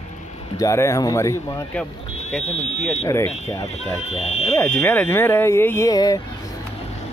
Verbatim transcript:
जा रहे हैं हम हमारी। वहाँ क्या कैसे मिलती है? अरे क्या पता है क्या है, अरे अजमेर अजमेर है, ये ये है।